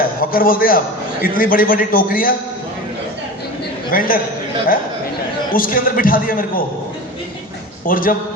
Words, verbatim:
Hawker बोलते हैं आप, इतनी बड़ी बड़ी टोकरियां, वेंडर है, उसके अंदर बिठा दिया मेरे को। और जब